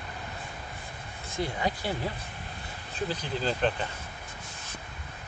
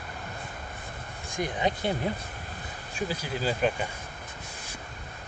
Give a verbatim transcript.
Será que é mesmo? Deixa eu ver se ele vem pra cá.